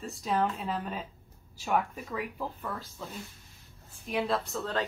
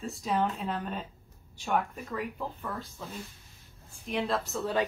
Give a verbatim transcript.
this down, and I'm going to chalk the grateful first. Let me stand up so that I